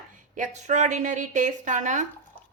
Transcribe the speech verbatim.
extraordinary டேஸ்டான